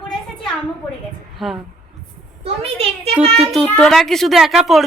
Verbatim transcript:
পড়ে এসেছি, আমও পড়ে গেছে। হ্যাঁ তুমি দেখতে পাও, তোরা কি শুধু একা পড়বে?